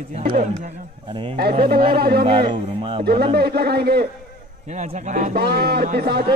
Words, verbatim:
ऐसे बल्लेबाज होंगे जो लंबे हिट लगाएंगे।